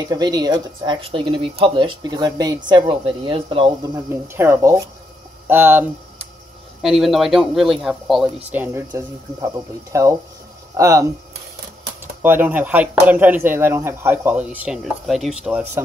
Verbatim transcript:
make a video that's actually going to be published, because I've made several videos, but all of them have been terrible. Um, and even though I don't really have quality standards, as you can probably tell, um, well, I don't have high, what I'm trying to say is I don't have high quality standards, but I do still have some.